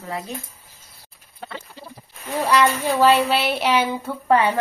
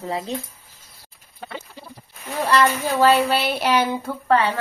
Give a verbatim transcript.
lagi. Yuk ăn Y Y and thuppa